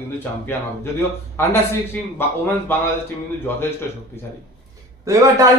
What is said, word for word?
কিন্তু চ্যাম্পিয়ন হবে, যদিও আন্ডার সিক্সটিন বা ওমেন্স বাংলাদেশ টিম কিন্তু যথেষ্ট শক্তিশালী। তো এবার